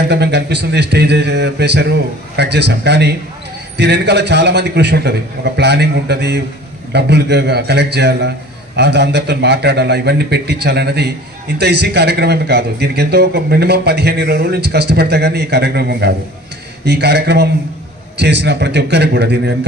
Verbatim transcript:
అంతా మేము కనిపిస్తుంది స్టేజ్ పేసారు కట్ చేసాం. కానీ దీని వెనకాల చాలామంది కృషి ఉంటుంది, ఒక ప్లానింగ్ ఉంటుంది, డబ్బులు కలెక్ట్ చేయాలా, అందరితో మాట్లాడాలా, ఇవన్నీ పెట్టించాలన్నది ఇంత ఈజీ కార్యక్రమం కాదు. దీనికి ఎంతో ఒక మినిమం పదిహేను ఇరవై రోజుల నుంచి కష్టపడితే కానీ ఈ కార్యక్రమం కాదు. ఈ కార్యక్రమం చేసిన ప్రతి ఒక్కరికి కూడా దీని